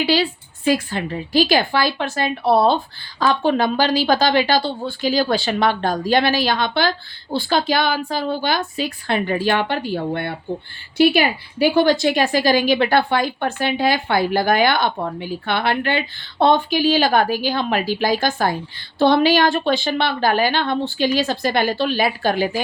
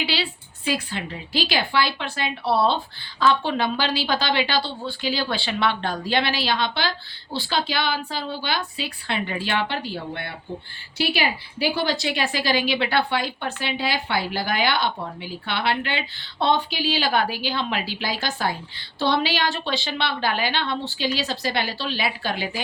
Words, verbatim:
It is six hundred. ठीक है, five percent of, आपको नंबर नहीं पता बेटा तो उसके लिए क्वेश्चन मार्क डाल दिया मैंने यहाँ पर, उसका क्या आंसर होगा सिक्स हंड्रेड, यहाँ पर दिया हुआ है आपको। ठीक है, देखो बच्चे कैसे करेंगे बेटा, फाइव परसेंट है, फाइव लगाया, अपॉन में लिखा हंड्रेड, ऑफ के लिए लगा देंगे हम मल्टीप्लाई का साइन। तो हमने यहाँ जो क्वेश्चन मार्क डाला है ना, हम उसके लिए सबसे पहले तो लेट कर लेते हैं